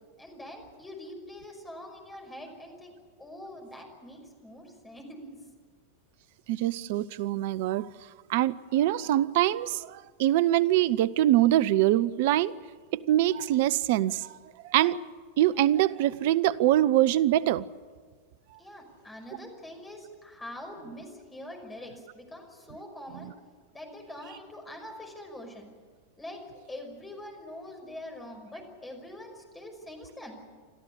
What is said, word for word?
And then you replay the song in your head and think, oh, that makes more sense. It is so true, oh my god. And you know, sometimes even when we get to know the real line, it makes less sense. And you end up preferring the old version better. Yeah, another thing is how misheard lyrics become so common that they turn into unofficial version. Like everyone knows they are wrong, but everyone still sings them.